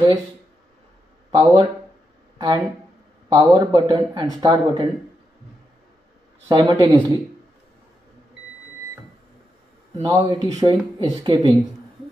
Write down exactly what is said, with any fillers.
press power and power button and start button simultaneously. Now it is showing escaping.